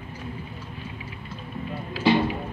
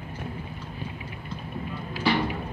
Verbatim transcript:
(no speech)